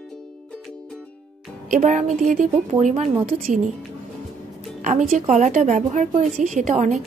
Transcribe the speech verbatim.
এবার আমি দিয়ে দিব পরিমাণ মতো চিনি। আমি যে কলাটা ব্যবহার করেছি সেটা অনেক